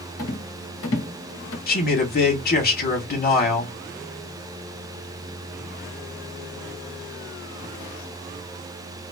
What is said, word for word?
She made a vague gesture of denial.